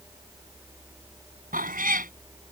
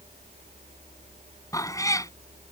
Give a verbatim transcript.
(no speech)